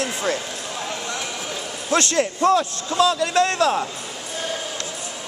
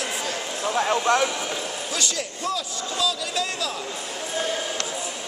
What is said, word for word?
For it. Got that elbow. Push it, push. Come on, get him over.